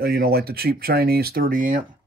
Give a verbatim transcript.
you know, like the cheap Chinese thirty amp.